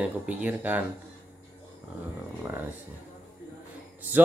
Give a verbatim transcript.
yang kupikirkan. Hmm, masih